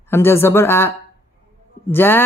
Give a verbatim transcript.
হামজা জবর আ, যা